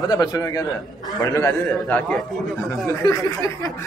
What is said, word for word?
पता बचपन में क्या था, बड़े लोग आते थे साथ के